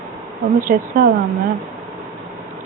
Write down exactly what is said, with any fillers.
ரொம்ப ஸ்ட்ரெஸ் ஆகாமல்